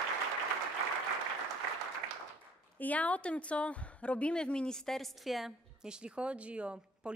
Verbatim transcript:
I ja o tym, co robimy w ministerstwie, jeśli chodzi o politykę